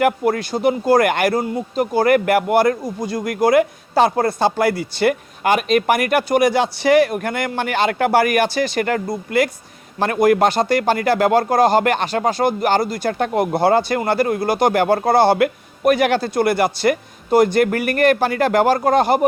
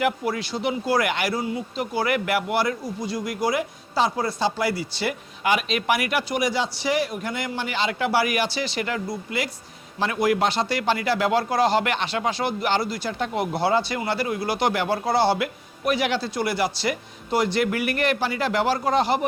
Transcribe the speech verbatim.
পাইপটা পরিশোধন করে আয়রন মুক্ত করে ব্যবহারের উপযোগী করে তারপরে সাপ্লাই দিচ্ছে। আর এই পানিটা চলে যাচ্ছে ওখানে মানে আরেকটা বাড়ি আছে, সেটা ডুপ্লেক্স, মানে ওই বাসাতেই পানিটা ব্যবহার করা হবে। আশেপাশেও আরও দুই চারটা ঘর আছে ওনাদের, ওইগুলোতেও ব্যবহার করা হবে, ওই জায়গাতে চলে যাচ্ছে। তো যে বিল্ডিংয়ে এই পানিটা ব্যবহার করা হবে